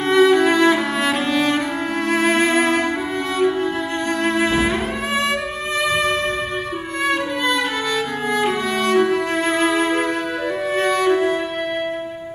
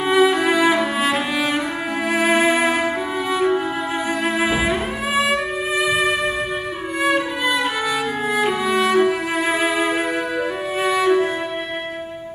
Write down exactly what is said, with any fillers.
(no speech)